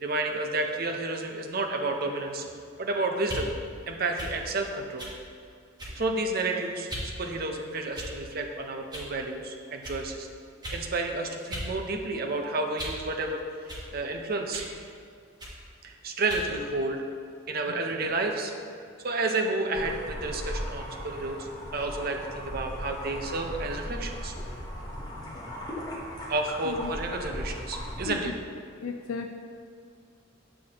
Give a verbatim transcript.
reminding us that real heroism is not about dominance, but about wisdom, empathy, and self control. Through these narratives, superheroes encourage us to reflect on our own values and choices, inspiring us to think more deeply about how we use whatever uh, influence strength we hold in our everyday lives. So, as I move ahead with the discussion on superheroes, I also like to think about how they serve as reflections of hope for younger generations, isn't it? It's a